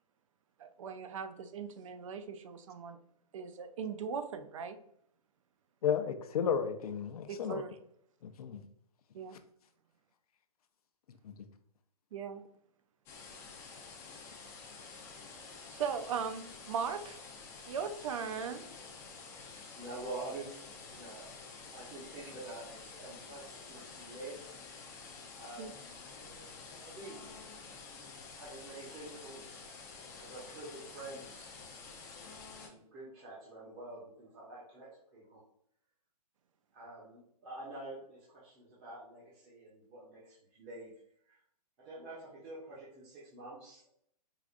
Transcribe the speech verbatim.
when you have this intimate relationship with someone, is endorphin, right? Yeah, exhilarating. Exhilarating. Mm-hmm. Yeah. Yeah. So, um, Mark, your turn. No, well, I was, uh, I was thinking about it and trying to do it. Um, I really had as many people as I could with friends, um, group chats around the world and things like that, connect with people. Um, but I know this question is about legacy and what legacy would you leave. I don't know if I could do a project in six months.